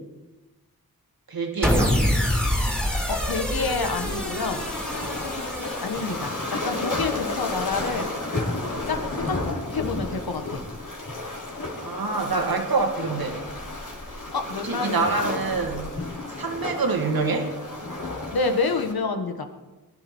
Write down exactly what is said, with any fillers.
벨기에. 어, 벨기에 아니고요. 아닙니다. 약간 독일부터 나라를 쫙 해보면 될 것 같아요. 아, 나 알 것 같은데. 어, 혹시 이 나라는 산맥으로 유명해? 네, 매우 유명합니다.